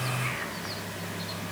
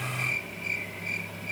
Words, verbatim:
(no speech)